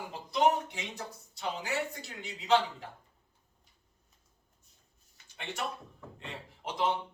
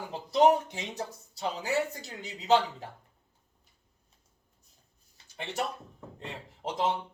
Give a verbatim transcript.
것도 개인적 차원의 스기윤리 위반입니다. 알겠죠? 예, 어떤